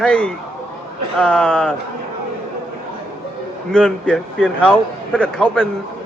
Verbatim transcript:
ให้เงินเปลี่ยนเปลี่ยนเขาถ้าเกิดเขาเป็น